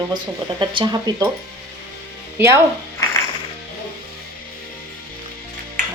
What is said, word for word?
सोबत आता चहा पितो. याव